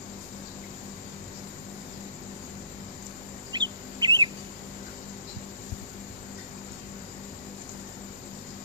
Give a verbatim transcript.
(no speech)